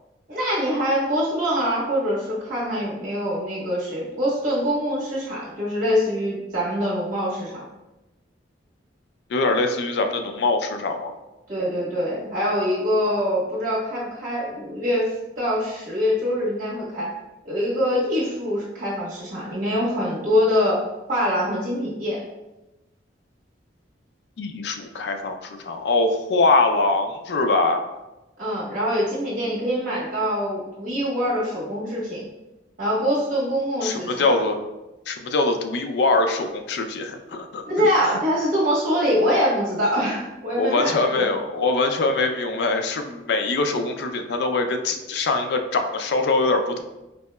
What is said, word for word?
那你还波士顿啊，或者是看看有没有那个谁，波士顿公共市场，就是类似于咱们的农贸市场。有点类似于咱们的农贸市场吗？对对对，还有一个不知道开不开，五月到十月周日应该会开，有一个艺术开放市场，里面有很多的画廊和精品店。艺术开放市场哦，画廊是吧？嗯，然后有精品店，你可以买到独一无二的手工制品。然后波士顿公共市场。什么叫做什么叫做独一无二的手工制品？对呀，他是这么说的，我也不知道。我, 我完全没有，我完全没明白，是每一个手工制品它都会跟上一个长得稍稍有点不同。